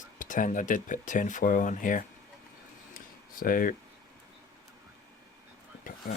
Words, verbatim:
pretend I did put tin foil on here. So put that